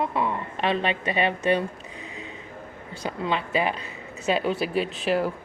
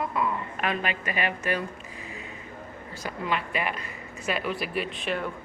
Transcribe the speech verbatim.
I would like to have them or something like that, because that was a good show.